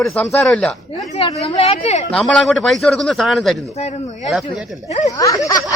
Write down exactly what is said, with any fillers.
ഒരു സംസാരമില്ല. നമ്മൾ അങ്ങോട്ട് പൈസ കൊടുക്കുന്ന സാധനം തരുന്നു.